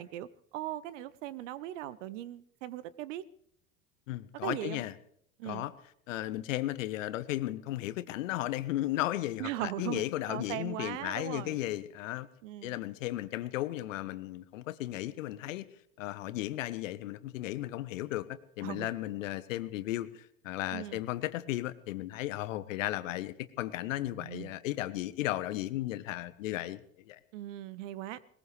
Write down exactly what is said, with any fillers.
kiểu: "Ô, cái này lúc xem mình đâu có biết đâu", tự nhiên xem phân tích cái biết. Ừm, Có cái có chứ gì hông? nha, Ừm. có. Ờ, mình xem á thì, ờ, đôi khi mình không hiểu cái cảnh đó họ đang nói gì hoặc là ý nghĩa của đạo Ờ, xem diễn truyền quá, đúng tải như cái rồi. gì, đó. Chỉ là Ừm. mình xem mình chăm chú nhưng mà mình hổng có suy nghĩ, cái mình thấy, ờ, họ diễn ra như vậy thì mình không suy nghĩ, mình không hiểu được á, thì mình Ừ. lên mình, ờ, xem review hoặc là Ừm. xem phân tích á phim á, thì mình thấy, ồ, thì ra là vậy, cái phân cảnh nó như vậy, à, ý đạo diễn ý đồ đạo diễn như là như vậy, kiểu vậy. Ừm, hay quá.